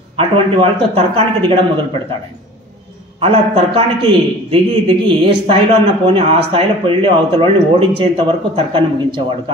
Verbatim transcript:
అటువంటి వాళ్ళతో తర్కానికి దిగడం మొదలు పెడతాడు ఆయన. అలా తర్కానికి దిగి దిగి ఏ స్థాయిలో అన్న పోనీ ఆ స్థాయిలో వెళ్ళి అవతల వాళ్ళని ఓడించేంత వరకు తర్కాన్ని ముగించేవాడు.